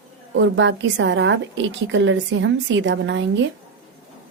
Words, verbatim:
और बाकी सारा अब एक ही कलर से हम सीधा बनाएंगे।